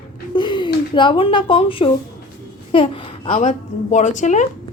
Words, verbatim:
রাবণ না কংস? আমার বড় ছেলে